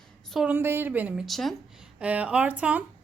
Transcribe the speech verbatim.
Sorun değil benim için. E, artan